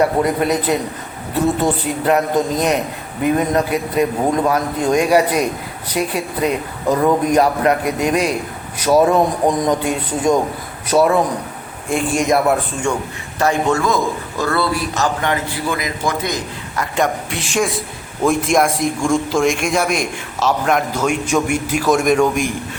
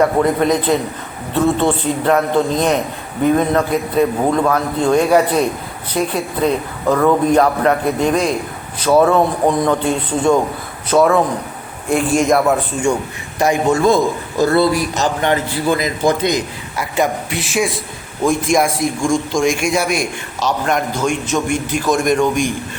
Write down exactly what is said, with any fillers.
করে ফেলেছেন, দ্রুত সিদ্ধান্ত নিয়ে বিভিন্ন ক্ষেত্রে ভুলভ্রান্তি হয়ে গেছে, সেক্ষেত্রে রবি আপনাকে দেবে চরম উন্নতির সুযোগ, চরম এগিয়ে যাবার সুযোগ। তাই বলবো রবি আপনার জীবনের পথে একটা বিশেষ ঐতিহাসিক গুরুত্ব রেখে যাবে, আপনার ধৈর্য বৃদ্ধি করবে রবি।